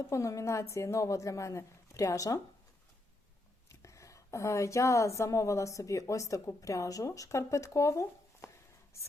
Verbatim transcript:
По номінації «Нова для мене пряжа» я замовила собі ось таку пряжу шкарпеткову з